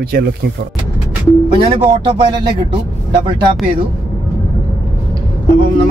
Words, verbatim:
which you're looking for. Now, autopilot double tap.